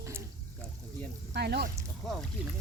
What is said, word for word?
ไปโลด